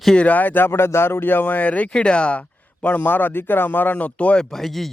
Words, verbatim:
આખી રાત આપણે દારૂડિયામાં રેખડ્યા પણ મારા દીકરા મારાનો તોય ભાગી